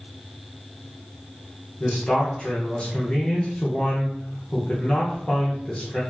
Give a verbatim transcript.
This doctrine was convenient to one who could not find the strength